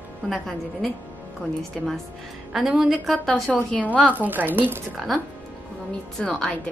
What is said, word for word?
こんな感じでね購入してます。アネモンで買った商品は今回みっつかな。このみっつのアイテ